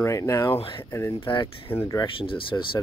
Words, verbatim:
right now, and in fact in the directions it says